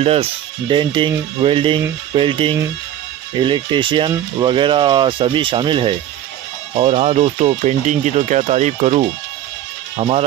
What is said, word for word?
Denting, welding, pelting, electrician वगैरह सभी शामिल है। और हाँ दोस्तों, पेंटिंग की तो क्या तारीफ़ करूँ, हमारा